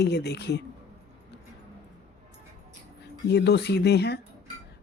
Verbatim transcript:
ये देखिए, ये दो सीधे हैं